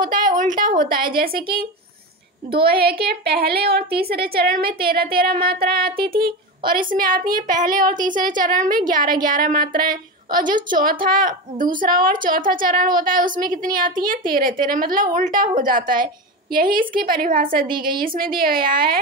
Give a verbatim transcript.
होता है उल्टा होता है। जैसे कि दोहे के पहले और तीसरे चरण में तेरह तेरह मात्राएं आती थी और इसमें आती है पहले और तीसरे चरण में ग्यारह ग्यारह मात्राएं, और जो चौथा दूसरा और चौथा चरण होता है उसमें कितनी आती हैं, तेरह तेरह, मतलब उल्टा हो जाता है। यही इसकी परिभाषा दी गई, इसमें दिया गया है